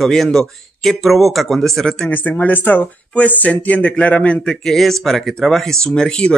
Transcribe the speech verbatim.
viendo qué provoca cuando este retén está en mal estado, pues se entiende claramente que es para que trabaje sumergido